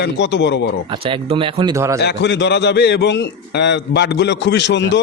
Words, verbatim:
কত বড় বড়। আচ্ছা, একদম এখনই ধরা যাবে, এখনই ধরা যাবে এবং বাটগুলো খুবই সুন্দর।